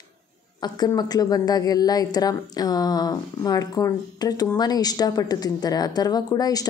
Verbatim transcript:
ಅಕ್ಕನ ಮಕ್ಕಳು ಬಂದಾಗೆಲ್ಲ ಈ ಥರ ಮಾಡಿಕೊಂಡ್ರೆ ತುಂಬಾ ಇಷ್ಟಪಟ್ಟು ತಿಂತಾರೆ. ಅಥರ್ವ ಕೂಡ ಇಷ್ಟ